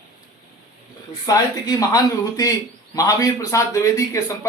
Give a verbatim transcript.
साहित्य की महान विभूति महावीर प्रसाद द्विवेदी के संपर्क